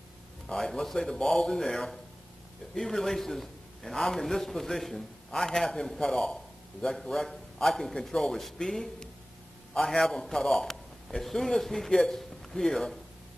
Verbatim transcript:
All right, let's say the ball's in there. If he releases and I'm in this position, I have him cut off. Is that correct? I can control his speed. I have him cut off. As soon as he gets here,